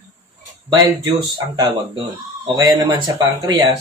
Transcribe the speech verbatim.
bile juice ang tawag doon. O kaya naman sa pancreas,